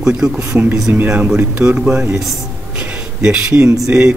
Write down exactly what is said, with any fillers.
Kutyo kufumbiza imirambo ritorwa yes yashinze